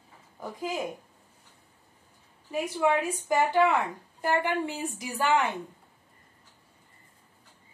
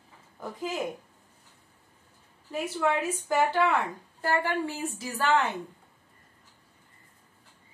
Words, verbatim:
Okay. Next word is pattern. Pattern means design.